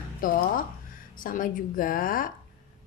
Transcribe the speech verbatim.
toh sama juga